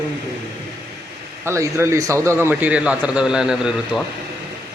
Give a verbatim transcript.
ಅಲ್ಲ, ಇದರಲ್ಲಿ ಸೌದಾಗ ಮೆಟೀರಿಯಲ್ ಆ ಥರದವೆಲ್ಲ ಏನಾದರೂ ಇರುತ್ತವಾ?